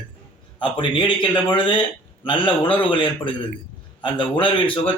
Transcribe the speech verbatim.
அப்படி நீடிக்கின்ற பொழுது நல்ல உணர்வுகள் ஏற்படுகிறது. அந்த உணர்வின் சுகத்தை